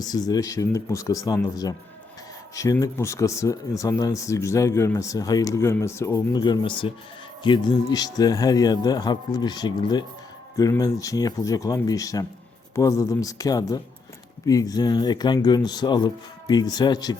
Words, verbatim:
Sizlere şirinlik muskasını anlatacağım. Şirinlik muskası insanların sizi güzel görmesi, hayırlı görmesi, olumlu görmesi, girdiğiniz işte her yerde haklı bir şekilde görünmeniz için yapılacak olan bir işlem. Bu hazırladığımız kağıdı bilgisayar ekran görüntüsü alıp bilgisayar çık